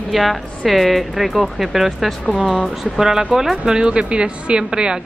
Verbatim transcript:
ya se recoge, pero esta es como si fuera la cola. Lo único que pides siempre aquí